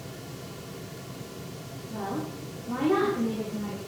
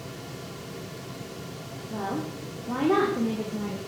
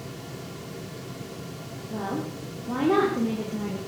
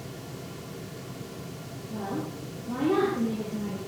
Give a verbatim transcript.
Well, why not to make it tonight?